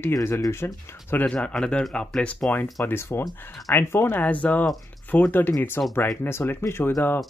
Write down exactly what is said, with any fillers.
resolution, so that's another uh, plus point for this phone. And phone has a four thirty nits of brightness. So let me show you the